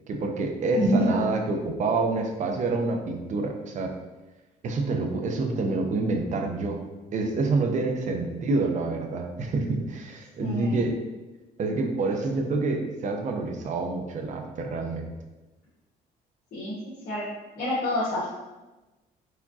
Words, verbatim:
que porque esa Ujú. nada que ocupaba un espacio era una pintura. O sea, eso te lo, eso te me lo puedo inventar yo. Es, eso no tiene sentido, la verdad. Así Sí. que, así que por eso siento que se ha desvalorizado mucho el arte realmente. Sí, sí, es cierto. Y ahora todo es arte.